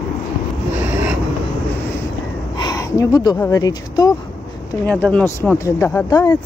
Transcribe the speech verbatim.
Не буду говорить, кто. Кто меня давно смотрит, догадается.